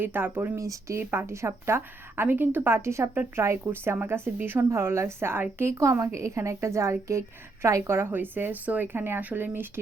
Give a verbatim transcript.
তারপরে মিষ্টি পাটিসাপটা। আমি কিন্তু পাটিসাপটা ট্রাই করছি, আমার কাছে ভীষণ ভালো লাগছে। আর কেকও আমাকে এখানে একটা জার কেক ট্রাই করা হয়েছে। সো এখানে আসলে মিষ্টি